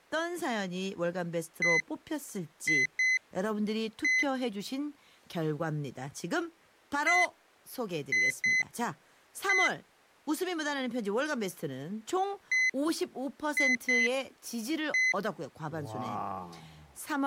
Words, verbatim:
어떤 사연이 월간 베스트로 뽑혔을지 여러분들이 투표해 주신 결과입니다. 지금 바로 소개해 드리겠습니다. 자, 삼월 웃음이 묻어나는 편지 월간 베스트는 총 오십오 퍼센트의 지지를 얻었고요. 과반수네. 삼월